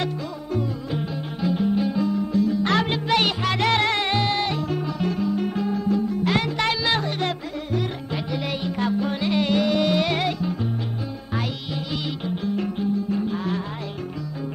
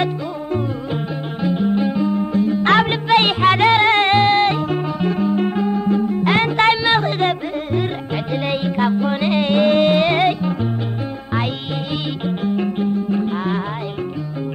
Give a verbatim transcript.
(no speech)